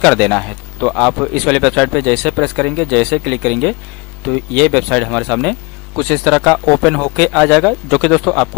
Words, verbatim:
कर देना है। तो आप इस वाली वेबसाइट पे जैसे प्रेस करेंगे, जैसे क्लिक करेंगे तो ये वेबसाइट हमारे सामने कुछ इस तरह का ओपन होके आ जाएगा, जो कि दोस्तों आपको